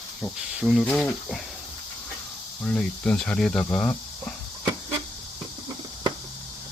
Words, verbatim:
역순으로 원래 있던 자리에다가